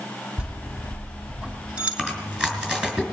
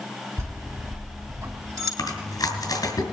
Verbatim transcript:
(no speech)